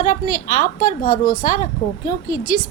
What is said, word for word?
और अपने आप पर भरोसा रखो, क्योंकि जिस